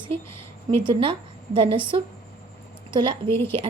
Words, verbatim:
మిథున, ధనస్సు, తుల వీరికి